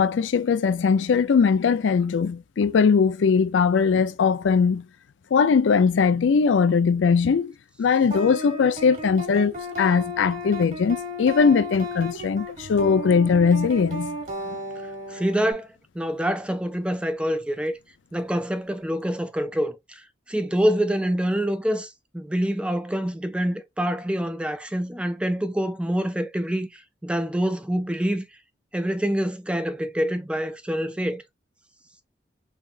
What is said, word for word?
Authorship is essential to mental health too. People who feel powerless often fall into anxiety or depression, while those who perceive themselves as active agents, even within constraint, show greater resilience. See that? Now that's supported by psychology, right? The concept of locus of control. See, those with an internal locus believe outcomes depend partly on the actions and tend to cope more effectively than those who believe everything is kind of dictated by external fate.